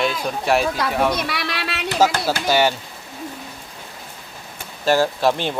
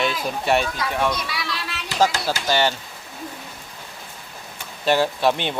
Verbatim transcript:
สนใจที่จะเอาตั๊กแตนแต่ก็มี